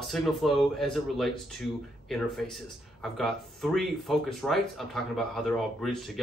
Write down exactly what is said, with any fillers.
signal flow as it relates to interfaces. I've got three Focusrites. I'm talking about how they're all bridged together.